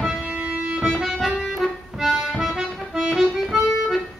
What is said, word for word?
(no speech)